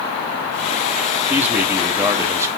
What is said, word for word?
These may be regarded as